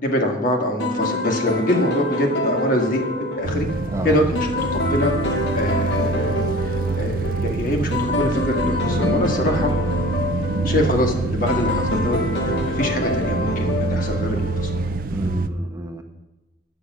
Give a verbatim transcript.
نبعد عن بعض أو ننفصل، بس لمّا جه الموضوع بجد بقى وأنا زهقت وجبت آخري، هي آه. دلوقتي مش متقبّلة آآ آآ ي هي مش متقبّلة فكرة الانفصال، وأنا الصراحة شايف خلاص إن بعد اللي حصل دوّة ما فيش حاجة تانية ممكن تحصل غير الانفصال. إمم.